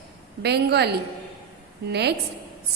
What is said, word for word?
Bengali. Next,